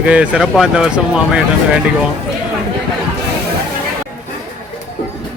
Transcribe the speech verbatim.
சிறப்பாக இந்த வருஷமும் அமையட்டும்னு வேண்டிக்குவோம்.